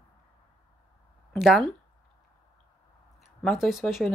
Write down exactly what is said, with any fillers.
Dann macht euch zwei schöne